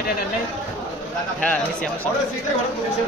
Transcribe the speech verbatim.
Ha, ini siapa?